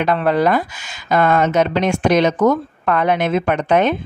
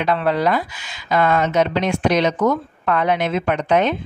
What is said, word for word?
ఉండడం వల్ల గర్భిణీ స్త్రీలకు పాలు అనేవి పడతాయి.